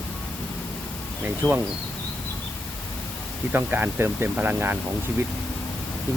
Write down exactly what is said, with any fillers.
ในช่วงที่ต้องการเติมเต็มพลังงานของชีวิต